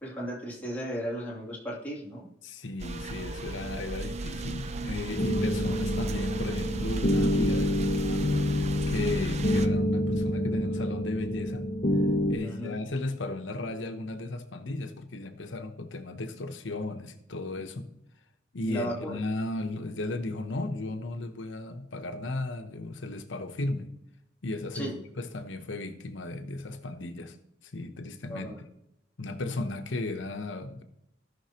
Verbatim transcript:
Pues cuánta tristeza de ver a los amigos partir, ¿no? Sí, sí, eso era, era difícil. Eh, y personas también, por ejemplo, una amiga de mí, que era una persona que tenía un salón de belleza, ella Ujú. se les paró en la raya algunas de esas pandillas, porque ya empezaron con temas de extorsiones y todo eso. Y La vacuna. ella, ella les dijo, no, yo no les voy a pagar nada, yo- se les paró firme. Y esa señora Sí. pues también fue víctima de, de esas pandillas, sí, tristemente. Una persona que era